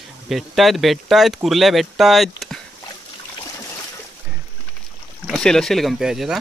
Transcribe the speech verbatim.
भेटत आहेत भेटत आहेत कुर्ल्या भेटत आहेत. असेल असेल गंप्या ह्याच्यात.